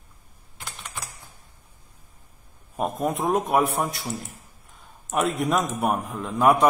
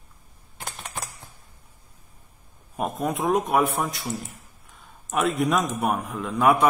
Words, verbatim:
Հա, կոնտրոլոկ ալֆան չունի։ Արի գնանք բան հլը,